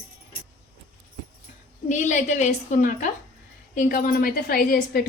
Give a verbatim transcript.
నీళ్ళు అయితే వేసుకున్నాక ఇంకా మనమైతే ఫ్రై చేసి పెట్టు